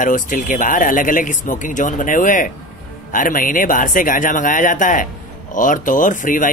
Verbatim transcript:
Hostel के बाहर अलग अलग स्मोकिंग जोन बने हुए हैं। हर महीने बाहर से गांजा मंगाया जाता है और तो और फ्री